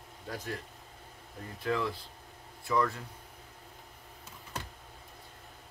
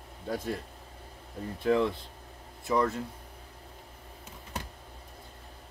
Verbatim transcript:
that's it. As you can tell, it's charging.